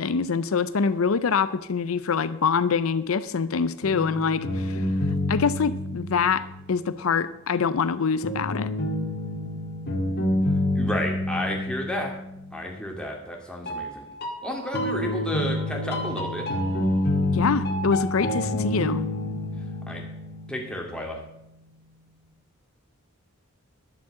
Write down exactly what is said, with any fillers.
things. And so it's been a really good opportunity for like bonding and gifts and things too. And like, I guess like that is the part I don't want to lose about it. Right. I hear that. I hear that. That sounds amazing. Well, I'm glad we were able to catch up a little bit. Yeah, it was great to see you. All right. Take care, Twyla.